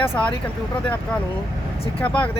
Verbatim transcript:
ਸਾਰੀ computer ਅਧਿਆਪਕਾਂ ਨੂੰ ਸਿੱਖਿਆ ਵਿਭਾਗ ਦੇ